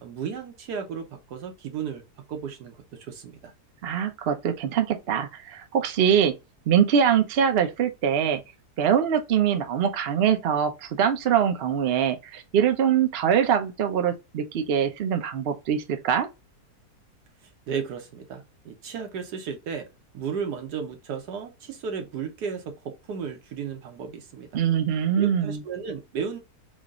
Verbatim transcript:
어 무향치약으로 바꿔서 기분을 바꿔보시는 것도 좋습니다. 아 그것도 괜찮겠다. 혹시 민트향 치약을 쓸 때 매운 느낌이 너무 강해서 부담스러운 경우에 이를 좀 덜 자극적으로 느끼게 쓰는 방법도 있을까? 네, 그렇습니다. 이 치약을 쓰실 때 물을 먼저 묻혀서 칫솔에 묽게 해서 거품을 줄이는 방법이 있습니다. 이렇게 음흠. 하시면은 매운